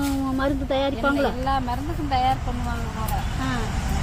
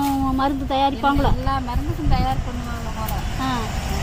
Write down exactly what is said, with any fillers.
மருந்து தயாரிப்பாங்களா? எல்லா மருந்துக்கும் தயார் பண்ணுவாங்க.